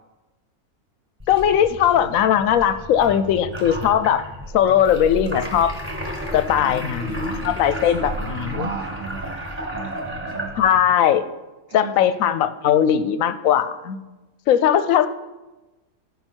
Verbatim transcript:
ก็ไม่ได้ชอบแบบน่ารักน่ารักคือเอาจริงๆอ่ะคือชอบแบบโซโล่เลเวลลิ่งแต่ชอบสไตล์นะชอบลายเส้นแบบนี้ใช่จะไปทางแบบเกาหลีมากกว่าคือถ้าถ้า